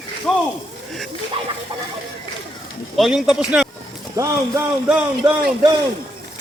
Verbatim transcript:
Go! O, yung tapos na. Down, down, down, down, down.